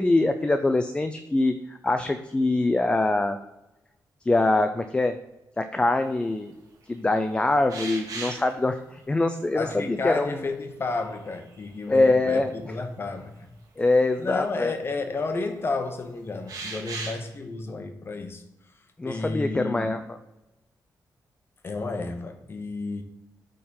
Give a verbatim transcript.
E aquele adolescente que acha que a, que a, como é que é? Que a carne que dá em árvore, que não sabe de onde... Eu não, eu não sabia que era um... feito em fábrica, que, que é feito na fábrica. É, exato. Não, é, é, é oriental, se eu não me engano. Os orientais que usam aí para isso. Não e... sabia que era uma erva. É uma erva. E